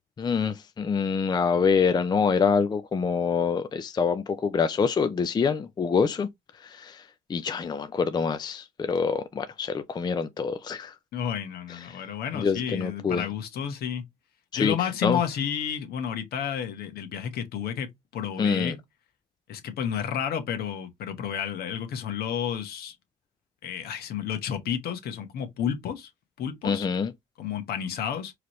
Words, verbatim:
Mm, mm, a ver, no, era algo como, estaba un poco grasoso, decían, jugoso, y ya no me acuerdo más, pero bueno, se lo comieron todo. Uy, no, no, no. Pero bueno, Yo es sí, que no eh, para pude. gustos, sí. Yo lo Sí, máximo no, así, bueno, ahorita de- de- del viaje que tuve que mm, probé, es que pues no es raro, pero, pero probé al- algo que son los, eh, ay, se me- los chopitos, que son como pulpos, pulpos, ujú, como empanizados.